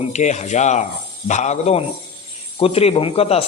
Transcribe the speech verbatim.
भुंके हजार. भाग दोन. कुत्री भुंकत असताना